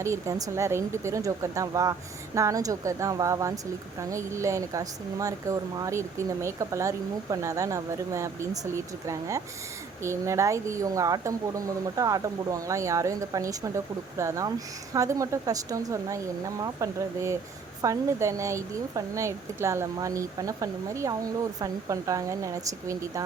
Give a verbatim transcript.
மாதிரி இருக்கேன்னு சொல்ல ரெண்டு பேரும் ஜோக்கர் தான் வா, நானும் ஜோக்கர் தான் வா வான்னு சொல்லி கூப்பிட்றாங்க. இல்லை எனக்கு அசிங்கமாக இருக்க ஒரு மாதிரி இருக்குது, இந்த மேக்கப்பெல்லாம் ரிமூவ் பண்ணால் தான் நான் வருவேன் அப்படின்னு சொல்லிட்டு இருக்கிறாங்க. என்னடா இது, இவங்க ஆட்டம் போடும்போது மட்டும் ஆட்டம் போடுவாங்களாம், யாரும் இந்த பனிஷ்மெண்ட்டை கொடுக்கூடாதான், அது மட்டும் கஷ்டம்னு சொன்னால் என்னம்மா பண்ணுறது, ஃபன்னு தானே, இதையும் ஃபன்னாக எடுத்துக்கலாம்லம்மா, நீ பண்ண ஃபன்னு மாதிரி அவங்களும் ஒரு ஃபன் பண்ணுறாங்கன்னு நினச்சிக்க வேண்டியதான்.